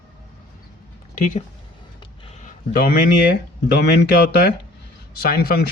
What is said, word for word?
ठीक है। डोमेन ये है, डोमेन क्या होता है, साइन फंक्शन